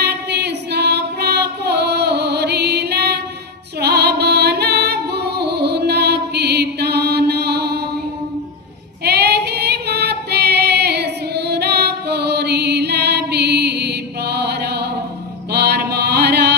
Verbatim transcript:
কৃষ্ণ প্রকরিলে শ্রবণ গুণ কীর্তন এহি মতে সুর করিলা বিপ্র কর্মরা